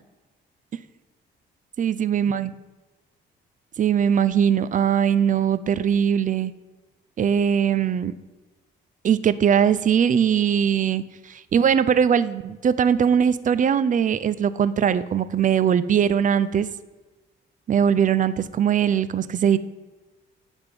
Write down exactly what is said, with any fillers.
Sí, sí, me imagino. Sí, me imagino. Ay, no, terrible. Em, ¿Y qué te iba a decir? Y, y bueno, pero igual yo también tengo una historia donde es lo contrario, como que me devolvieron antes, me devolvieron antes como el, ¿cómo es que se dice?